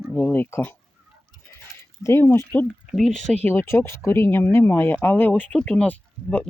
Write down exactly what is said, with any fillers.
велика. Дивимось, тут більше гілочок з корінням немає, але ось тут у нас